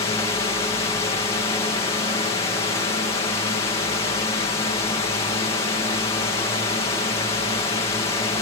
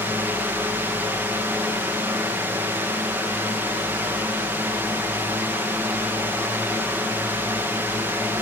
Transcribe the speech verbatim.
(no speech)